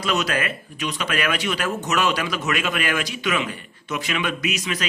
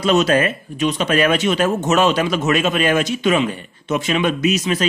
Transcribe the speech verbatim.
मतलब होता है, जो उसका पर्यायवाची होता है वो घोड़ा होता है, मतलब घोड़े का पर्यायवाची तुरंग है। तो ऑप्शन नंबर बी इसमें सही